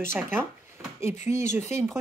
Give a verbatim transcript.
chacun. Et puis je fais une prochaine